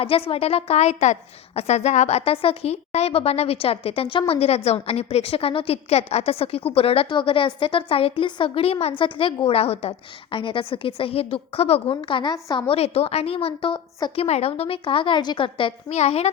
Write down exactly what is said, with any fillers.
माझ्याच वाट्याला काय येतात असा जाब आता सखी साईबाबांना विचारते त्यांच्या मंदिरात जाऊन. आणि प्रेक्षकांनो तितक्यात आता सखी खूप रडत वगैरे असते तर चाळीतली सगळी माणसं तिथे गोळा होतात. आणि आता सखीचं हे दुःख बघून कान्हा समोर येतो आणि म्हणतो, सखी मॅडम तुम्ही का काळजी करतायत, मी आहे ना